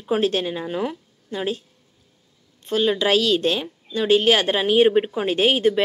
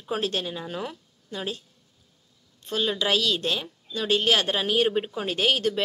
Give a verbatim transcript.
ಇಟ್ಕೊಂಡಿದ್ದೇನೆ ನಾನು ನೋಡಿ, full dry ಇದೆ ನೋಡಿ. ಇಲ್ಲಿ ಅದರ ನೀರು ಬಿಟ್ಕೊಂಡಿದೆ. ಇದು